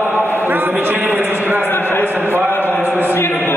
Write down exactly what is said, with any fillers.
Замечание с красным поясом по танцу синему.